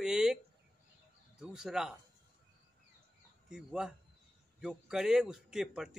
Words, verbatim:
एक दूसरा कि वह जो करे उसके प्रति